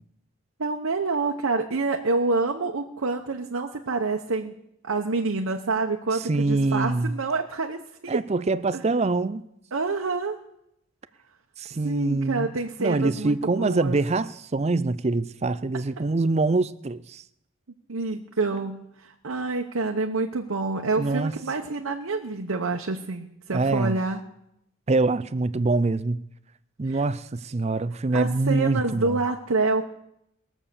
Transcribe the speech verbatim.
É o melhor, cara. E eu amo o quanto eles não se parecem às meninas, sabe? Quanto que o disfarce Sim. não é É parecido. porque é pastelão. Aham. Sim, cara, Sim. tem Não, cenas eles muito ficam umas boas. aberrações naquele disfarce, eles ficam uns monstros. Ficam. Ai, cara, é muito bom. É o filme que Nossa. mais ri na minha vida, eu acho, assim, se eu for É, olhar. eu acho muito bom mesmo. Nossa senhora, o filme é As cenas muito do bom. Latrell.